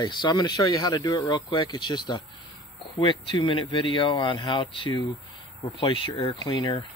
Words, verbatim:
So I'm going to show you how to do it real quick. It's just a quick two minute video on how to replace your air cleaner